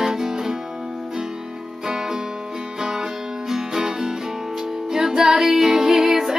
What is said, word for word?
Your daddy, he's